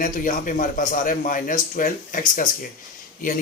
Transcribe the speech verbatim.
तो यहाँ पे हमारे पास आ रहा है माइनस ट्वेल्व एक्स का स्क्वायर, यानी